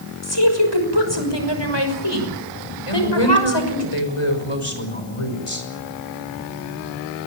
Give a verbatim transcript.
See if you can put something under my feet. In then perhaps winter, I can... They live mostly on roots.